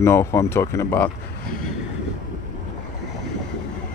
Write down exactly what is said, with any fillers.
know who I'm talking about.